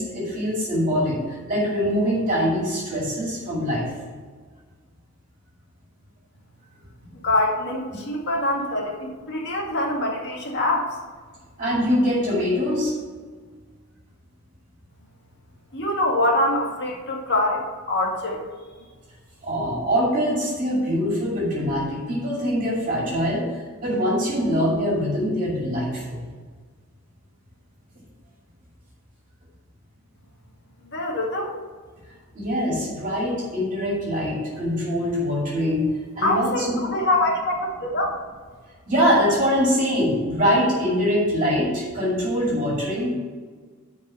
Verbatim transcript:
It feels symbolic, like removing tiny stresses from life. Gardening cheaper than therapy, prettier than meditation apps. And you get tomatoes? You know what I'm afraid to try? Orchid. Uh, orchids, they are beautiful but dramatic. People think they're fragile, but once you learn their rhythm, they are delightful. Their rhythm? Yes, bright, indirect light, controlled watering, and I'm saying, do they have any kind of rhythm? yeah, that's what I'm saying. Bright, indirect light, controlled watering,